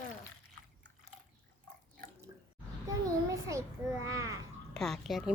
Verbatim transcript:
แก้วนี้ไม่ใส่เกลือค่ะแก้วนี้